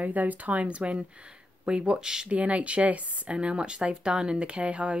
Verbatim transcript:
Those times when we watch the N H S and how much they've done in the care home